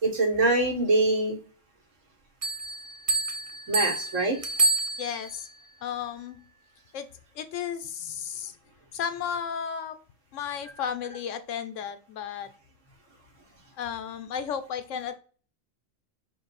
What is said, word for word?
It's a nine day mass, right? Yes. Um it it is some of my family attend that, but um I hope I can at-